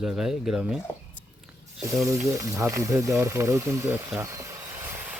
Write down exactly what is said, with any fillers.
জায়গায় গ্রামে, সেটা হলো যে ভাত উঠে দেওয়ার পরেও কিন্তু একটা